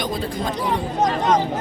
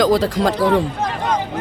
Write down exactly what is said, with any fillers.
Utak kemat korum.